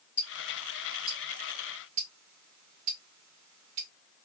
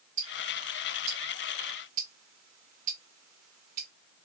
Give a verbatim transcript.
(no speech)